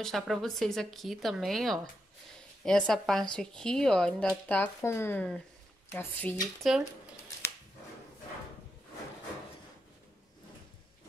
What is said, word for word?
Vou mostrar pra vocês aqui também, ó. Essa parte aqui, ó, ainda tá com a fita.